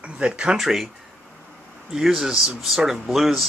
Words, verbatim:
that country uses sort of blues